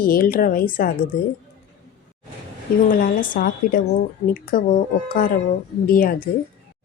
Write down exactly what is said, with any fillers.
ஏழரை வயசு ஆகுது. இவங்களால சாப்பிடவோ நிற்கவோ உட்காரவோ முடியாது.